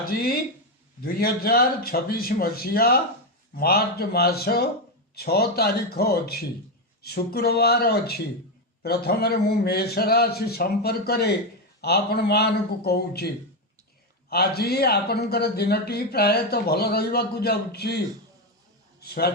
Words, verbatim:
ଆଜି ଦୁଇ ହଜାର ଛବିଶ ମସିହା ମାର୍ଚ୍ଚ ମାସ ଛଅ ତାରିଖ ଅଛି, ଶୁକ୍ରବାର ଅଛି। ପ୍ରଥମରେ ମୁଁ ମେଷ ରାଶି ସମ୍ପର୍କରେ ଆପଣମାନଙ୍କୁ କହୁଛି। ଆଜି ଆପଣଙ୍କର ଦିନଟି ପ୍ରାୟତଃ ଭଲ ରହିବାକୁ ଯାଉଛି।